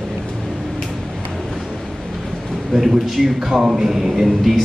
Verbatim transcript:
But would you call me indecent?